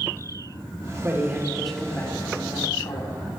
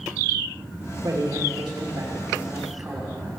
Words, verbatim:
Ready to